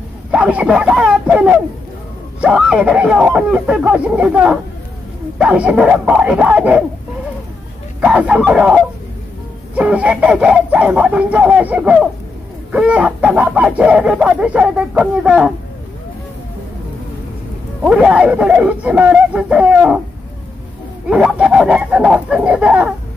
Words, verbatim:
당신들 나한테는 저 아이들의 영혼이 있을 것입니다. 당신들은 머리가 아닌 가슴으로 진실되게 잘못 인정하시고 그에 합당한罰죄를 받으셔야 될 겁니다. 우리 아이들을 잊지 말아주세요. 이렇게 보낼 수는 없습니다.